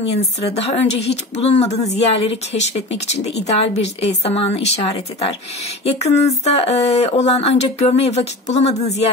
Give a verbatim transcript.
yanı sıra daha önce hiç bulunmadığınız yerleri keşfetmek için de ideal bir e, zamanı işaret eder. Yakınınızda e, olan ancak görmeye vakit bulamadığınız yer